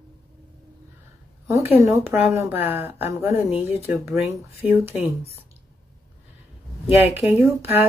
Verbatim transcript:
Okay, no problem, but I'm gonna need you to bring few things. Yeah, can you pass